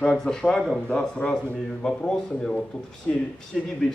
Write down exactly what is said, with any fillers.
шаг за шагом, да, с разными вопросами. Вот тут все, все виды